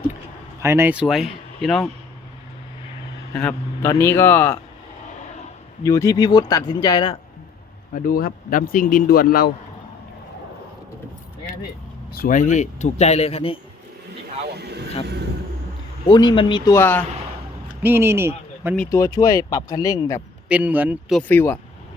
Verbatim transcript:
ภายในสวยพี่น้องนะครับตอนนี้ก็อยู่ที่พี่วุฒิตัดสินใจแล้วมาดูครับดัมซิ่งดินด่วนเราเป็นไงพี่สวยพี่ถูกใจเลยคันนี้สีขาวอ่ะครับโอ้นี่มันมีตัวนี่นี่นี่มันมีตัวช่วยปรับคันเร่งแบบเป็นเหมือนตัวฟิวอ่ะ